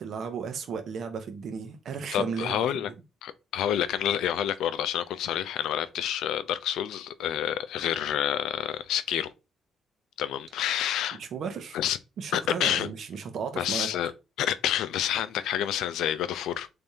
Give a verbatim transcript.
تلعبوا أسوأ لعبة في الدنيا، طب أرخم لعبة في هقول لك الدنيا. هقول لك انا يعني هقول لك برضه عشان اكون صريح، انا ما لعبتش دارك سولز غير آه، سكيرو. تمام. مش مبرر. بس مش هقتنع، مش مش هتعاطف بس معاك. بس عندك حاجه مثلا زي جاد اوف وور.